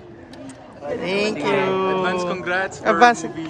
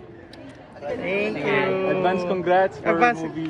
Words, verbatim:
Thank you. Advance congrats for Advance. movie.